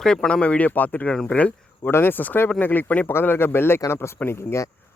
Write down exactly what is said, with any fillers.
Subscribe பண்ணாமல் video பார்த்துட்டு இருக்கிற நண்பர்கள் உடனே சப்ஸ்கிரைப் பட்டனை கிளிக் பண்ணி பக்கத்தில் இருக்க பெல் ஐக்கானை ப்ரெஸ் பண்ணிக்கோங்க.